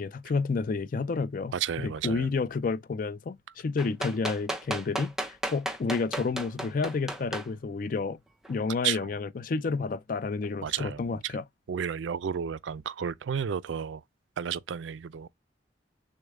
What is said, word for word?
예, 다큐 같은 데서 얘기하더라고요. 맞아요, 맞아요. 오히려 그걸 보면서 실제로 이탈리아의 갱들이 어, 우리가 저런 모습을 해야 되겠다라고 해서 오히려 영화의 그쵸. 영향을 실제로 받았다라는 얘기를 맞아요, 들었던 것 같아요. 오히려 역으로 약간 그걸 통해서 더 달라졌다는 얘기도